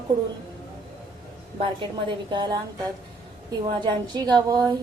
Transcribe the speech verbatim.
कडून मार्केटमध्ये विकायला आणतात किंवा ज्यांची गावं